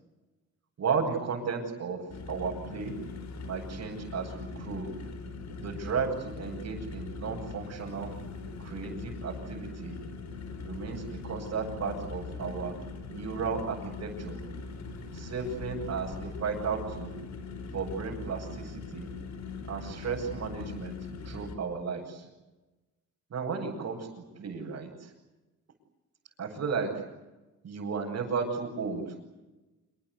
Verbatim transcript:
While the content of our play might change as we grow, the drive to engage in non-functional creative activity remains a constant part of our neural architecture, serving as a vital tool for brain plasticity and stress management through our lives. Now, when it comes to play, right, I feel like you are never too old